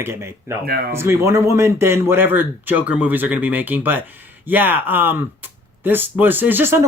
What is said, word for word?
get made. No. no. It's going to be Wonder Woman, then whatever Joker movies are going to be making. But, yeah, um, this was, it's just under